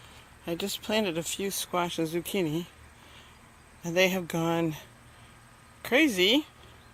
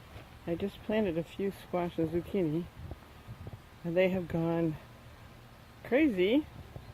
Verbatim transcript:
I just planted a few squash and zucchini, and they have gone crazy